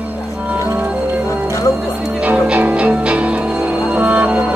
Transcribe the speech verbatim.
(no speech)